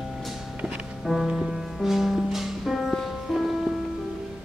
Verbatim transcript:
(no speech)